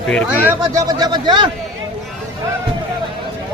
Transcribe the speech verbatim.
ਫੇਰ ਵੀ ਭੱਜਾ ਭੱਜਾ ਭੱਜਾ